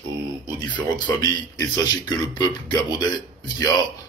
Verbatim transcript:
aux, aux différentes familles. Et sachez que le peuple gabonais via